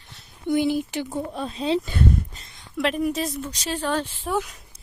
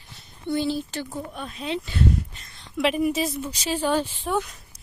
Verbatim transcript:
we need to go ahead. But in these bushes also